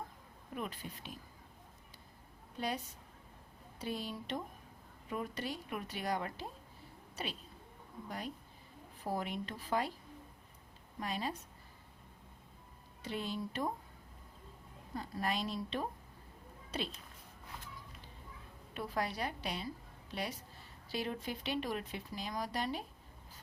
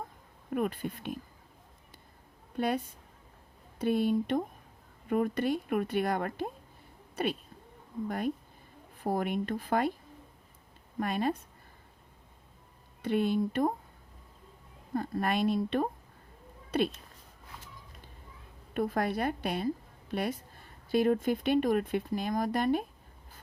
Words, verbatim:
root fifteen plus three into root three root three కాబట్టి three by four into five minus three into nine into three two five are ten plus three root fifteen two root fifteen ఏమవుతుందండి